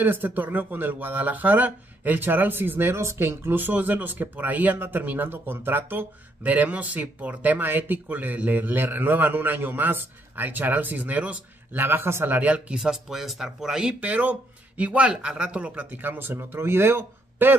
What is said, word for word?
este torneo con el Guadalajara, el Charal Cisneros, que incluso es de los que por ahí anda terminando contrato. Veremos si por tema ético le, le, le renuevan un año más al Charal Cisneros. La baja salarial quizás puede estar por ahí, pero igual al rato lo platicamos en otro video. Pero